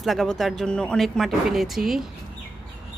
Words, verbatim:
লাগাবো তার জন্য অনেক মাটি ফেলেছি।